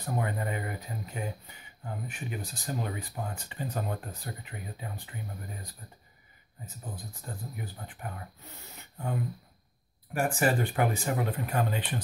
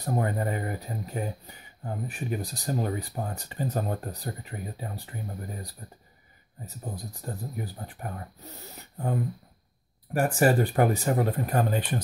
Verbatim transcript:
somewhere in that area, ten K. Um, it should give us a similar response. It depends on what the circuitry downstream of it is, but I suppose it doesn't use much power. Um, that said, there's probably several different combinations